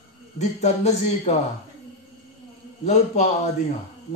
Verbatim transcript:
diktan na zi ka lalpa adinga